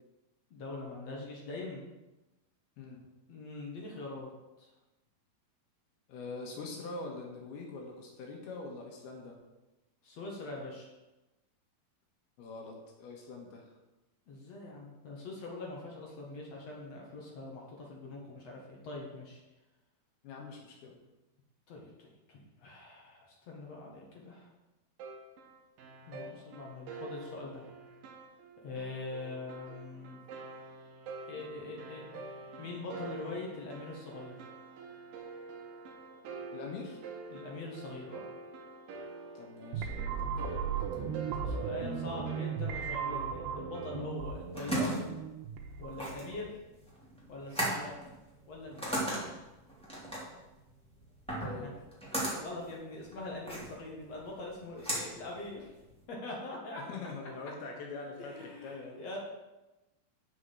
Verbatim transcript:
دولة ما عندهاش جيش دايم. مم. مم، اديني خيارات. آه، سويسرا ولا النرويج ولا كوستاريكا ولا ايسلندا؟ سويسرا يا باشا. غلط، ايسلندا. ازاي يا عم؟ ده سويسرا بقول لك ما فيهاش اصلا جيش عشان فلوسها محطوطة في البنوك ومش عارف ايه. طيب ماشي. يا عم مش مشكلة. طيب طيب طيب استنى بقى عليك كده. اللهم صل على النبي. خد السؤال ده. آم، إيه إيه إيه إيه. مين بطل رواية الأمير الصغير؟ الامير. الأمير الصغير اه. طب ماشي. سؤال صعب جدا وصعب. البطل هو الطيار ولا الأمير ولا السلطان ولا الملك؟ غلط يا ابني، اسمها الأمير الصغير، يبقى البطل اسمه إيه؟ الأمير. انا قلت اكيد يعني فاكر التاني. يا